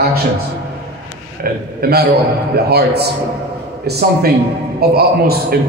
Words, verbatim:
actions. Uh, the matter of the hearts is something of utmost importance.